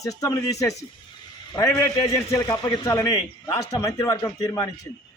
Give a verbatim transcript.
సిస్టమ్ని తీసేసి ప్రైవేట్ ఏజెన్సీలకు అప్పగించాలని రాష్ట్ర మంత్రివర్గం తీర్మానించింది.